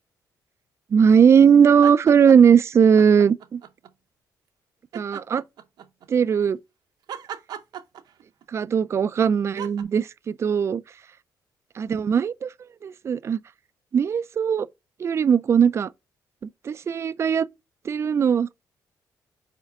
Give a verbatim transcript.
マインドフルネスが合ってるかどうかわかんないんですけど、あ、でもマインドフルネス、あ、瞑想よりもこうなんか、私がやってるのは